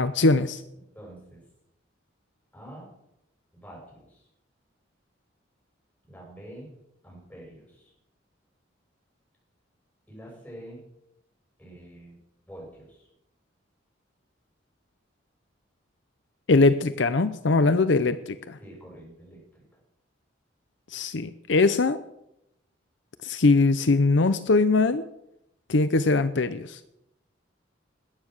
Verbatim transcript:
Opciones. Entonces, A, vatios. La B, amperios. Y la C, eh, voltios. Eléctrica, ¿no? Estamos hablando de eléctrica. Sí, corriente eléctrica. Sí, esa, si, si no estoy mal, tiene que ser amperios.